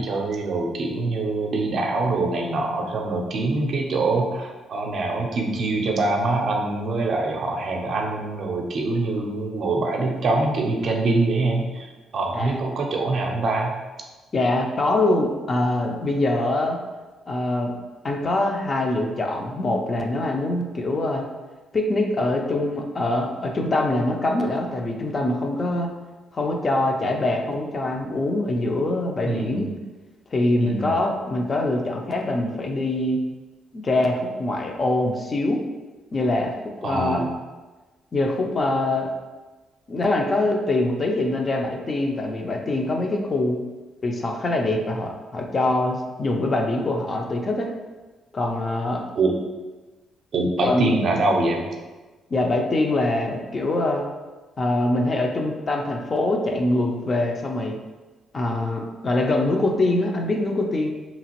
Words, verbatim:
chơi rồi, kiểu như, đi đảo đồ này nọ, xong rồi kiếm cái chỗ, ờ, nào nó chill chill cho ba má anh với lại họ hàng anh, rồi, kiểu như, ngồi bãi đất trống, kiểu như, camping vậy em. Ờ, hông biết có có chỗ nào hông ta? Dạ, có luôn. Ờ, bây giờ á, ờ, anh có hai lựa chọn. Một là nếu anh muốn, kiểu, ơ, picnic ở trung ở ở trung tâm là nó cấm rồi đó, tại vì trung tâm mà không có không có cho trải bạt, không có cho ăn uống ở giữa bãi Ừm, biển. Thì mình ừm, có mình có lựa chọn khác là mình phải đi ra ngoại ô một xíu, như là khúc, ờ, ờ, như là khúc, ơ nếu mà có tiền một tí thì nên ra Bãi Tiên, tại vì Bãi Tiên có mấy cái khu resort khá là đẹp và họ họ cho dùng cái bãi biển của họ tùy thích ấy. Còn ờ, ủa, ủa, Bãi Tiên là còn đâu vậy? và Bãi Tiên là kiểu ờ, ờ, mình hay ở trung tâm thành phố chạy ngược về, xong rồi ờ, gọi là gần núi Cô Tiên á, anh biết núi Cô Tiên.